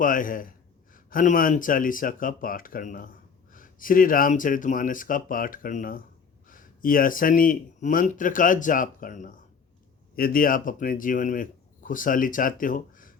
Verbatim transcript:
उपाय है हनुमान चालीसा का पाठ करना, श्री रामचरितमानस का पाठ करना या शनि मंत्र का जाप करना। यदि आप अपने जीवन में खुशहाली चाहते हो,